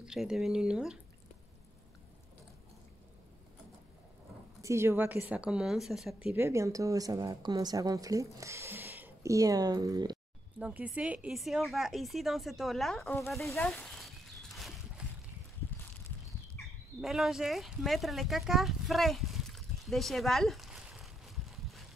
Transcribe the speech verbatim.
devenu noir. Si je vois que ça commence à s'activer, bientôt ça va commencer à gonfler. Et euh, donc ici, ici, on va, ici dans cette eau-là, on va déjà mélanger, mettre le caca frais de cheval.